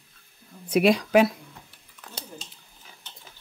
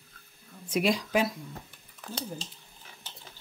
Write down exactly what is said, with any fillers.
Sige, pen.